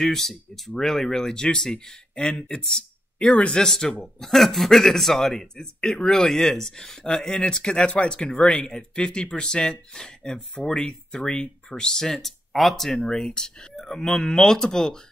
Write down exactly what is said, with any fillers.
juicy. It's really, really juicy. And it's irresistible for this audience. It's, it really is. Uh, and it's that's why it's converting at fifty percent and forty-three percent opt-in rate among multiple